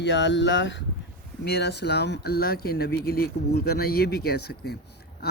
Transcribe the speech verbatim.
या अल्लाह मेरा सलाम अल्लाह के नबी के लिए कबूल करना, ये भी कह सकते हैं।